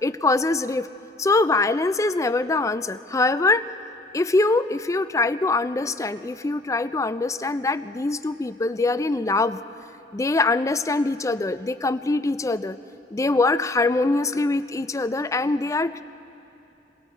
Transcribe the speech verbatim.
it causes rift. So violence is never the answer. However, if you if you try to understand, if you try to understand that these two people, they are in love, they understand each other, they complete each other, they work harmoniously with each other, and they are